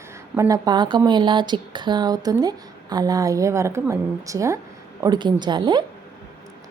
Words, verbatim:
మన పాకం ఎలా చిక్కగా అవుతుంది అలా అయ్యే వరకు మంచిగా ఉడికించాలి.